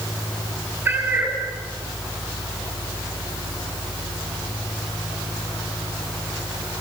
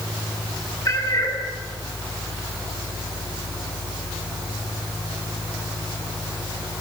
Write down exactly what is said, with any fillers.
(no speech)